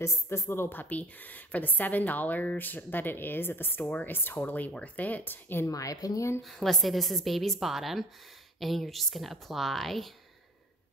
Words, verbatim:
This, this little puppy, for the seven dollars that it is at the store, is totally worth it, in my opinion. Let's say this is baby's bottom, and you're just going to apply